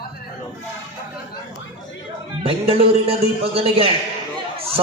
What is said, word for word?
ಬೆಂಗಳೂರಿನ ದೀಪಗಳಿಗೆ